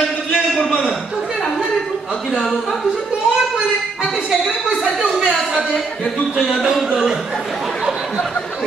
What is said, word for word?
तुझे कुर्बाना तो फिर राहणार आहे तू अगदी राहलो ना तुझं कोण पहिले आणि ते सगळे पैसे उभे असतात हे तू यादव